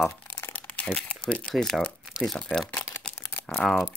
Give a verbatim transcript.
Oh, please don't, please don't fail. I'll